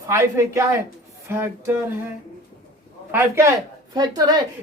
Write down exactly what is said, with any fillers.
Five है क्या है, फैक्टर है। फाइव क्या है, फैक्टर है।